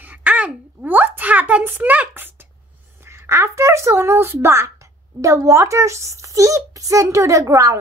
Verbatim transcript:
And what happens next? After Sonu's bath, the water seeps into the ground.